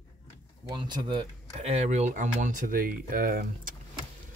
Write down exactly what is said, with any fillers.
one to the aerial and one to the um,